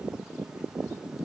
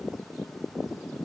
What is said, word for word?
(no speech)